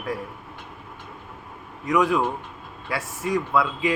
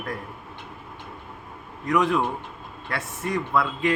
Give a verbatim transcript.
అంటే ఈరోజు ఎస్సీ వర్గే